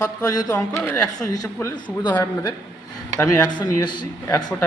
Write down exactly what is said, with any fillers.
শতকরা যেহেতু অঙ্ক একশো হিসেব করলে সুবিধা হয় আপনাদের, আমি একশো নিয়ে এসেছি। একশোটা